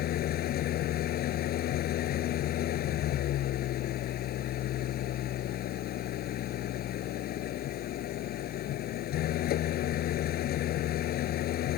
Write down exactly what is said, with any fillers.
(no speech)